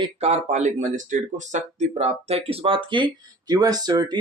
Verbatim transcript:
कार्यपालिक magistrate को शक्ति प्राप्त है किस बात की कि वह सर्टी